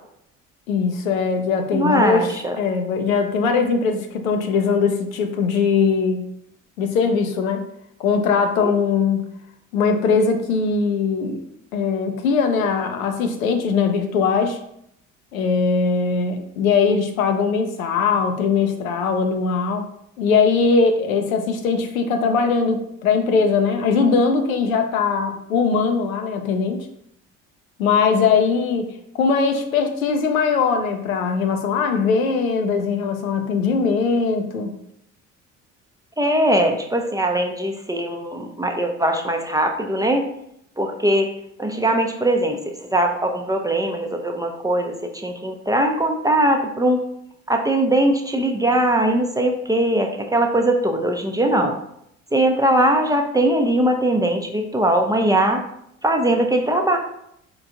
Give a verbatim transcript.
Isso, é, já tem Não várias, acha? é, já tem várias empresas que estão utilizando esse tipo de, de serviço, né? Contratam uma empresa que é, cria, né, assistentes, né, virtuais, é, e aí eles pagam mensal, trimestral, anual, e aí esse assistente fica trabalhando para a empresa, né? Ajudando quem já está, o humano lá, né, atendente. Mas aí, com uma expertise maior, né, para em relação às vendas, em relação ao atendimento. É, tipo assim, além de ser um, ma- eu acho mais rápido, né? Porque antigamente, por exemplo, você precisava de algum problema, resolver alguma coisa, você tinha que entrar em contato para um atendente te ligar e não sei o quê, aquela coisa toda. Hoje em dia não. Você entra lá, já tem ali uma atendente virtual, uma I A, fazendo aquele trabalho.